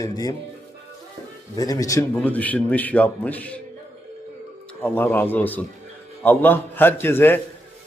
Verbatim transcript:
Sevdiğim benim için bunu düşünmüş, yapmış. Allah razı olsun. Allah herkese